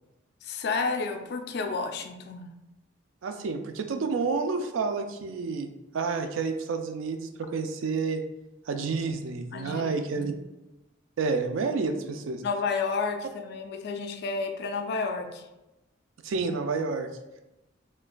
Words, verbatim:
Sério? Por que Washington? Assim, porque todo mundo fala que, ai, quer ir para os Estados Unidos para conhecer a Disney, A ai, quer ir... Disney. É, a maioria das pessoas. Nova York também. Muita gente quer ir pra Nova York. Sim, Nova York.